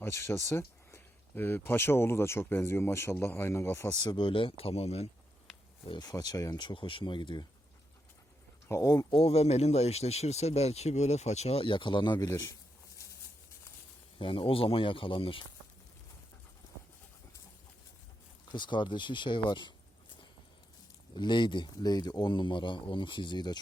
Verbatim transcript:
açıkçası. Ee, Paşaoğlu da çok benziyor maşallah. Aynen kafası böyle tamamen e, faça yani. Çok hoşuma gidiyor. Ha, o, o ve Melinda eşleşirse belki böyle faça yakalanabilir. Yani o zaman yakalanır. Kız kardeşi şey var. Lady. Lady on numara. Onun fiziği de çok